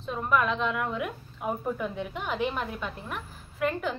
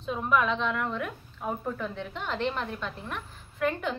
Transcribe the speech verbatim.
So ரொம்ப அழகான ஒரு அவுட்புட் வந்திருக்கு. அதே மாதிரி பார்த்தீங்கன்னா ஃப்ரண்ட் வந்து